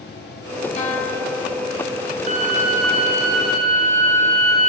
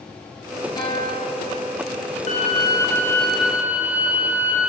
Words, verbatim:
(no speech)